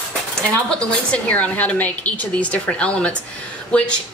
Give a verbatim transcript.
And I'll put the links in here on how to make each of these different elements, which